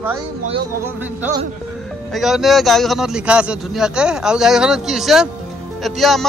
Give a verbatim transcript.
ভাই ময়ো গভৰ্ণমেণ্টৰ সেইকাৰণে গাড়ীখনত লিখা আছে ধুনীয়াকৈ আৰু গাড়ীখনত কি হৈছে এতিয়া